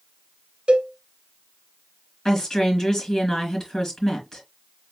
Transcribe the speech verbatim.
As strangers he and I had first met.